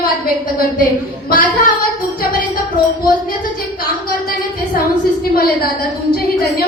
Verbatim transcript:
व्यक्त करते. माझा आवाज तुमच्यापर्यंत पोहोचण्याचं जे काम करताय ते साऊंड सिस्टीम वाले दादा, तुमचेही धन्यवाद.